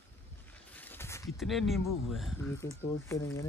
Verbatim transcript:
कितने नींबू हुए हैं? ये तो तोड़ते नहीं है।